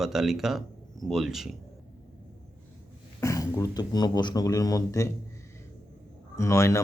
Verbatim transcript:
তালিকা বলছি। গুরুত্বপূর্ণ প্রশ্নগুলির মধ্যে নয় নম্বর